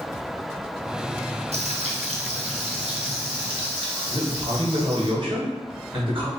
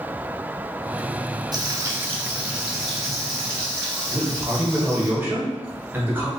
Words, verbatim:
Talking about the ocean and the